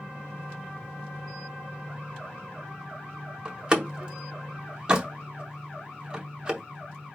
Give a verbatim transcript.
(no speech)